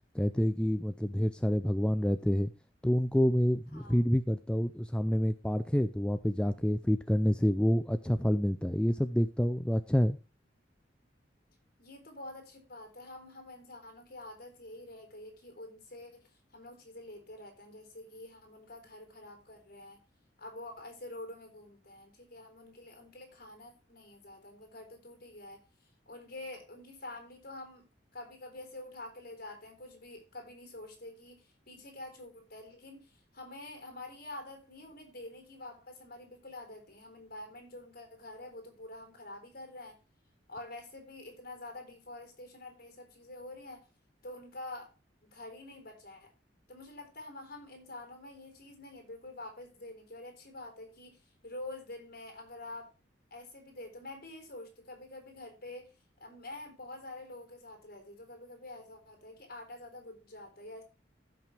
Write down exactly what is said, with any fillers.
कहते हैं कि मतलब ढेर सारे भगवान रहते हैं, तो उनको मैं हाँ। फीड भी करता हूँ। सामने में एक पार्क है, तो वहाँ पे जाके फीड करने से वो अच्छा फल मिलता है। ये सब देखता हूँ तो अच्छा है। ये तो बहुत अच्छी बात है। हम हम इंसानों की आदत यही रह गई है कि उनसे हम लोग चीजें लेते रहते हैं, जैसे कि हम उनका घर खराब कर रहे हैं। अब वो ऐसे रोडों में घूमते हैं, ठीक है, हम उनके लिए उनके लिए खाना नहीं है ज्यादा, उनका घर तो टूट ही गया है। उनके उनकी फैमिली तो हम कभी कभी ऐसे उठा के ले जाते हैं, कुछ भी कभी नहीं सोचते कि पीछे क्या छूटता है। लेकिन हमें हमारी ये आदत नहीं है उन्हें देने की वापस, हमारी बिल्कुल आदत नहीं है। हम इन्वायरमेंट जो उनका घर है वो तो पूरा हम खराब ही कर रहे हैं। और वैसे भी इतना ज़्यादा डिफॉरेस्टेशन और ये सब चीज़ें हो रही हैं, तो उनका घर ही नहीं बचा है। तो मुझे लगता है हम हम इंसानों में ये चीज़ नहीं है बिल्कुल वापस देने की। और ये अच्छी बात है कि रोज़ दिन में अगर आप ऐसे भी दे, तो मैं भी ये सोचती हूँ कभी कभी घर पे, मैं बहुत सारे लोगों के साथ रहती हूँ, तो कभी कभी ऐसा होता है कि आटा ज़्यादा गुज जाता है या